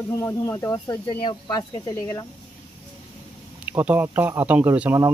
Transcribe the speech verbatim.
ধুমো ধুমোতে অসহ্য নিয়ে পাশকে চলে গেলাম। কতটা আতঙ্ক রয়েছে মানে